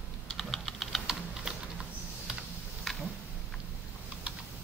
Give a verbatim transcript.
(no speech)